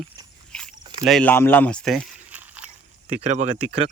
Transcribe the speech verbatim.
लय लांब लांब असते. तिकडं बघा, तिकडं